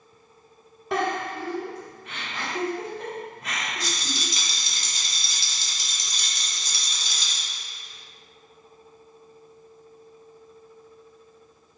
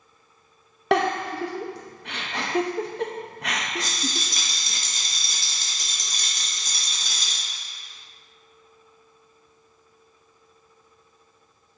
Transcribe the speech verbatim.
(no speech)